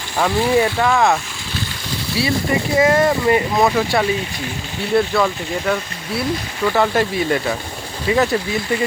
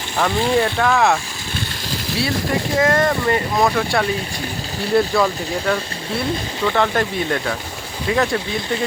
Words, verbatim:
আমি এটা বিল থেকে মোটর চালিয়েছি, বিলের জল থেকে। এটা বিল, টোটালটাই বিল এটা, ঠিক আছে। বিল থেকে